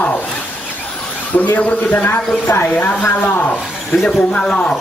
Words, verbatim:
คุณเมียคุณกิจนาคุณไก่ครับห้ารอบหรือจะภูมิห้ารอบ